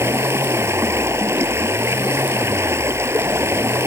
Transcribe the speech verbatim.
(no speech)